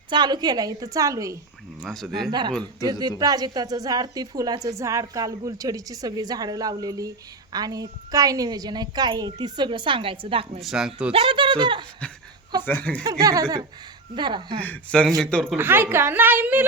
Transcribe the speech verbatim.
चालू केला इथं चालू आहे. असं दे बोल. ते प्राजक्ताचं झाड, ते फुलाचं झाड, काल गुलछडीची सगळी झाडं लावलेली आणि काय नियोजन आहे काय आहे ती सगळं सांगायचं, दाखवायचं. सांगतो धरा धरा धरा धरा सांग मी तर हाय का नाही मी